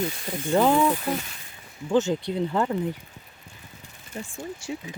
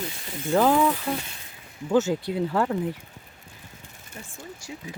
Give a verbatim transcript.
Бляха. Боже, який він гарний. Красунчик.